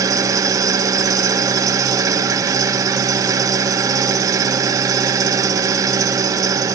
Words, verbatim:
(no speech)